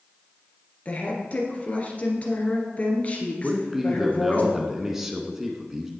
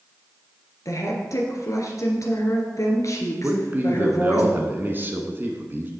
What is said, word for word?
The hectic flushed into her thin cheeks, Brief but beat her her voice. melted any sympathy for these